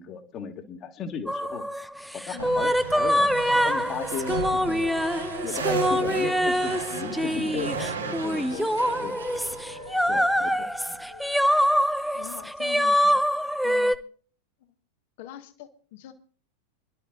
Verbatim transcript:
个这么一个平台，甚至有时候好像还会发一些glorious glorious day for yours yours yours yours glass door 你知道